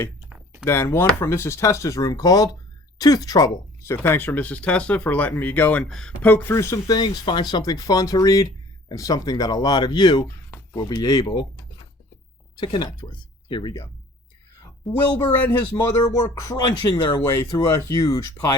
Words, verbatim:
than one from Missus Testa's room called Tooth Trouble. So thanks for Missus Testa for letting me go and poke through some things, find something fun to read, and something that a lot of you will be able to connect with. Here we go. Wilbur and his mother were crunching their way through a huge pile